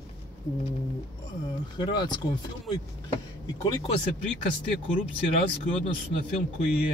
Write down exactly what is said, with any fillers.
u hrvatskom filmu i koliko se prikaz te korupcije razlikuje u odnosu na film koji je